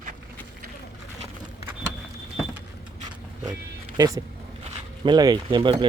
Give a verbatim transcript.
ese. Me la gay,